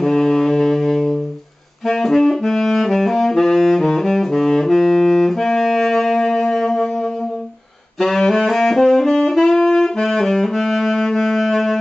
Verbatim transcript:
(no speech)